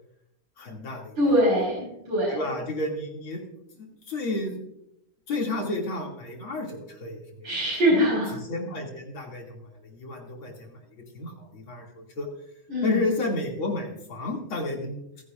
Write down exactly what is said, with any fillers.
很大的一个对，对。对吧？这个你你最最差最差买一个二手车也是没问题，是的。几千块钱大概就买了一万多块钱买一个挺好的一个二手车。但是嗯。在美国买房大概跟